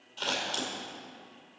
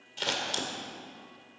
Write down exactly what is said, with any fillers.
(no speech)